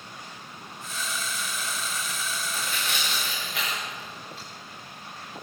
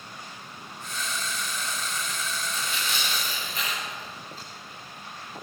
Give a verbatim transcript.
(no speech)